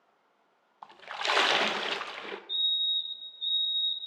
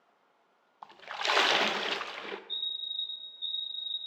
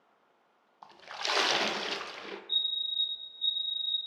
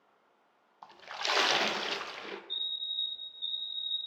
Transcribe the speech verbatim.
(no speech)